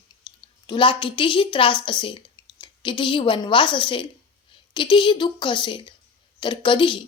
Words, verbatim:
तुला कितीही त्रास असेल, कितीही वनवास असेल, कितीही दुःख असेल, तर कधीही